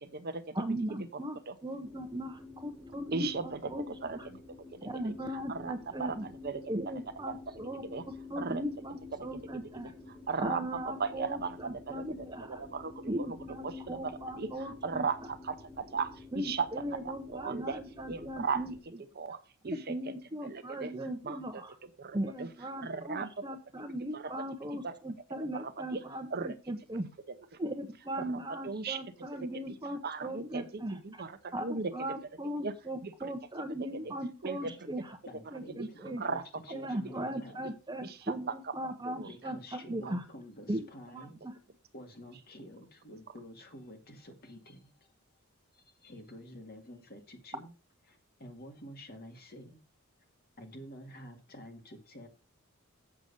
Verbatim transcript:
Kete pada kete piti kete porokoto. Isha pada pada pada kete pada kete kete. Rata para pada pada kete pada pada pada kete kete. Rete kete pada kete kete kete. Rama papa ya rama pada pada kete pada pada porokoto porokoto posha pada pada. Rata kaca kaca. Isha pada konde. Imrati kete po. Ifekete pada kete. Manda tutu porokoto. Rama papa kete pada pada kete pada pada pada. Rete kete pada kete. Rama dosh kete pada kete. Aru kete kete parakadu lekete pada kete ya diprekete pada kete mende prekete pada pada kete rasa pada kete bisa tak kapal the spy was not killed with those who were disobedient. Hebrews eleven thirty-two. And what more shall I say? I do not have time to tell